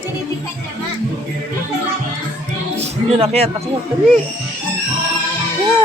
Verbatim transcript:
Yun, akyat, akyat. Dali.